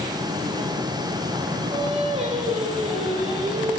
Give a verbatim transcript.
(no speech)